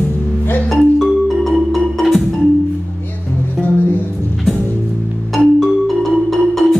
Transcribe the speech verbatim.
(no speech)